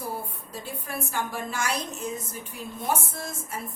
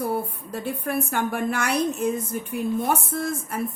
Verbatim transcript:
So the difference number nine is between mosses and